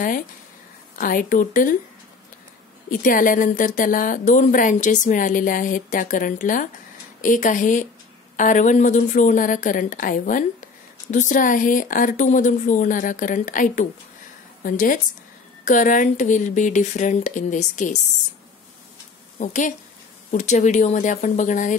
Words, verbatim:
आहे I total. इथे आल्यानंतर त्याला दोन ब्रँचेस मिळालेल्या आहेत त्या करंटला. एक आहे आर वन मधून फ्लो होणारा करंट आय वन, दुसरा आहे आर टू मधून फ्लो होणारा करंट आय टू. म्हणजेच current will be different in this case. Okay, पुढच्या व्हिडिओमध्ये आपण बघणार आहे